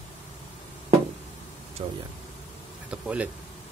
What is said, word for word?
So yan, ito po ulit.